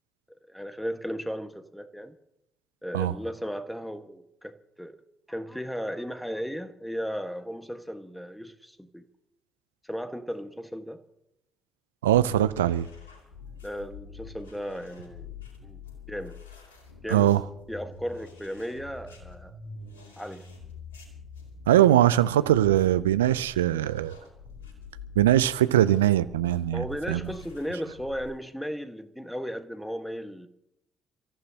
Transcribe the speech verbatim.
يعني خلينا نتكلم شويه عن المسلسلات يعني. آه، اللي اه. انا سمعتها وكانت كان فيها قيمه حقيقيه، هي هو مسلسل يوسف الصديق. سمعت انت المسلسل ده؟ اه اتفرجت عليه. آه، المسلسل ده يعني جامد جامد، اه. فيه افكار قيميه آه، عاليه. ايوه، ما هو عشان خاطر آه، بيناقش آه، بيناقش فكرة دينية كمان، هو يعني بيناقش فاهم. قصه دينيه، بس هو يعني مش مايل للدين قوي قد ما هو مايل